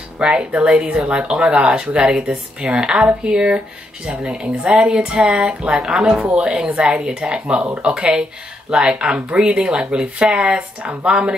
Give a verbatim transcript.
right? The ladies are like, oh my gosh, we gotta get this parent out of here. She's having an anxiety attack. Like, I'm in full anxiety attack mode, okay? Like, I'm breathing like really fast. I'm vomiting.